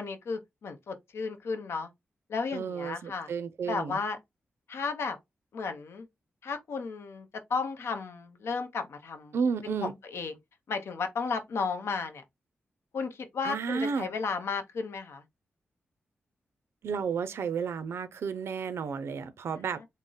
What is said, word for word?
วันนี้คือเหมือนสดชื่นขึ้นเนาะแล้วเอออย่างเงี้ยสดค่ะชื่นขึ้นแบบว่าถ้าแบบเหมือนถ้าคุณจะต้องทำเริ่มกลับมาทอืำเป็นขมๆองตัวเองหมายถึงว่าต้องรับน้องมาเนี่ยคุณคิดว่าอา คุณจะใช้เวลามากขึ้นไหมคะเราว่าใช้เวลามากขึ้นแน่นอนเลยอะเพราะแบบอา